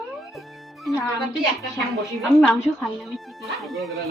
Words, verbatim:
না আমি মাংস খাই না, আমি চিকেন খাই।